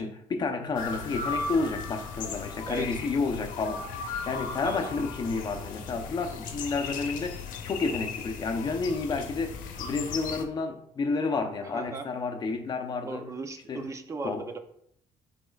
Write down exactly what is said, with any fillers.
Bir tane Kanada mesela yetenekli olacak baktığın zaman, işte kalecisi iyi olacak falan. Yani Fenerbahçe'nin bu kimliği vardı. Mesela hatırlarsın, iki binler döneminde çok yetenekli bir, yani dünyanın en iyi belki de Brezilyalılarından birileri vardı yani. Alex'ler vardı, David'ler vardı. Rüştü, işte, Rüştü vardı.